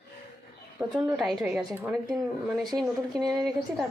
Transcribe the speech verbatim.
প্রচণ্ড টাইট হয়ে গেছে। অনেক দিন মানে সেই নতুন কিনে এনে রেখেছি, তার